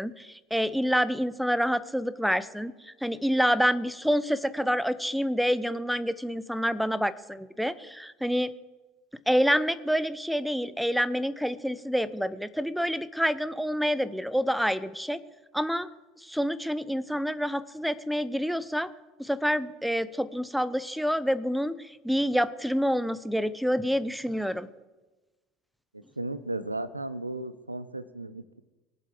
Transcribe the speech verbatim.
Eee, illa bir insana rahatsızlık versin. Hani, illa ben bir son sese kadar açayım de yanımdan geçen insanlar bana baksın gibi. Hani, eğlenmek böyle bir şey değil. Eğlenmenin kalitelisi de yapılabilir. Tabii böyle bir kaygın olmayabilir. O da ayrı bir şey. Ama sonuç, hani, insanları rahatsız etmeye giriyorsa bu sefer, eee, toplumsallaşıyor ve bunun bir yaptırımı olması gerekiyor diye düşünüyorum. Kesinlikle zaten bu son ses müzik